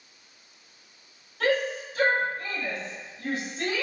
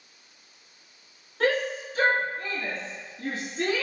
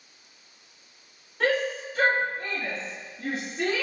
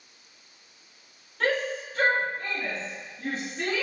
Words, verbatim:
Mister Penis, you see?